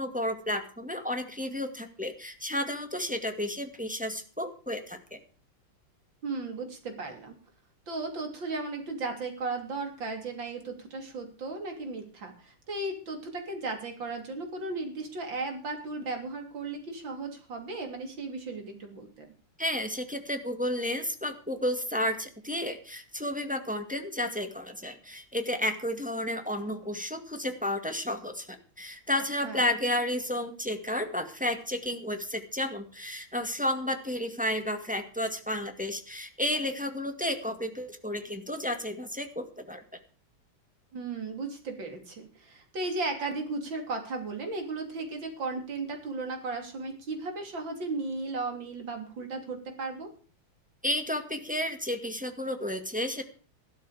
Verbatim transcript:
বড় প্ল্যাটফর্মে অনেক রিভিউ থাকলে সাধারণত সেটা বেশি বিশ্বাসযোগ্য হয়ে থাকে। হুম, বুঝতে পারলাম। তো তথ্য যেমন একটু যাচাই করা দরকার যে না এই তথ্যটা সত্য নাকি মিথ্যা। তো এই তথ্যটাকে যাচাই করার জন্য কোনো নির্দিষ্ট অ্যাপ বা টুল ব্যবহার করলে কি সহজ হবে? মানে সেই বিষয়ে যদি একটু বলতেন। হ্যাঁ, সেক্ষেত্রে গুগল লেন্স বা গুগল সার্চ দিয়ে ছবি বা কন্টেন্ট যাচাই করা যায়। এতে একই ধরনের অন্য উৎস খুঁজে পাওয়াটা সহজ হয়। তাছাড়া আচ্ছা। প্লাগিয়ারিজম চেকার বা ফ্যাক্ট চেকিং ওয়েবসাইট যেমন আহ, সংবাদ ভেরিফাই বা ফ্যাক্ট ওয়াচ বাংলাদেশ, এই লেখাগুলোতে কপি পেস্ট করে কিন্তু যাচাই বাছাই করতে পারবেন। হুম, বুঝতে পেরেছি। তো এই যে একাধিক উৎসের কথা বললেন, এগুলো থেকে যে কনটেন্টটা তুলনা করার সময় কিভাবে সহজে মিল, অমিল বা ভুলটা ধরতে পারবো? এই টপিকের যে বিষয়গুলো রয়েছে